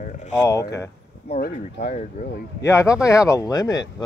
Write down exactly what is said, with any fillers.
Oh, okay. I'm already retired, really. Yeah, I thought they had a limit.